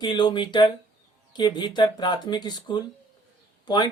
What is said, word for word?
kilometre के भीतर प्राथमिक स्कूल, पॉइंट